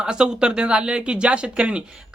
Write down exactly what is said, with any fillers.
असं उत्तर देण्यात आलं आहे की ज्या शेतकऱ्यांनी